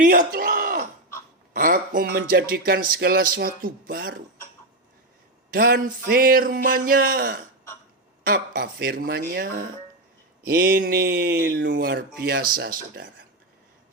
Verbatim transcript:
Lihatlah, aku menjadikan segala sesuatu baru. Dan firman-Nya, apa firman-Nya? Ini luar biasa, saudara.